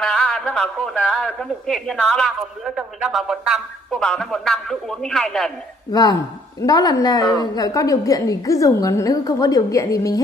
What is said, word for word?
nó bảo cô là nó được thêm cho nó ba hộp nữa, xong rồi nó bảo một năm, cô bảo nó một năm cứ uống hai lần. Vâng, đó là ừ. có điều kiện thì cứ dùng, nếu không có điều kiện thì mình